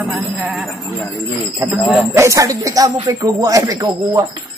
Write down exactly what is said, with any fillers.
Mangga. Ya ini kan. Eh cari kamu pego gua, eh pego gua.